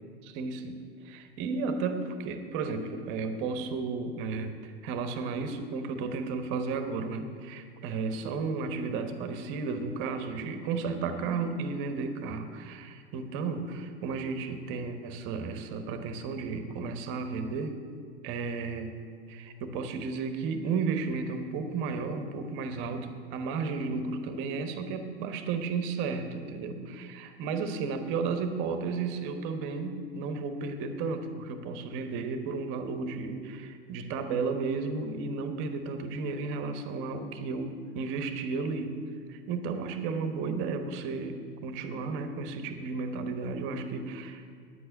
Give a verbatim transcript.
Sim, sim. E até porque, por exemplo, eh, eu posso eh, relacionar isso com o que eu estou tentando fazer agora, né? Eh, são atividades parecidas, no caso de consertar carro e vender carro. Então, como a gente tem essa, essa pretensão de começar a vender, eh, eu posso te dizer que o investimento é um pouco maior, um pouco mais alto, a margem de lucro também é, só que é bastante incerto, entendeu? Mas assim, na pior das hipóteses, eu também não vou perder tanto, porque eu posso vender por um valor de, de tabela mesmo e não perder tanto dinheiro em relação ao que eu investi ali. Então, acho que é uma boa ideia você continuar, né, com esse tipo de mentalidade. Eu acho que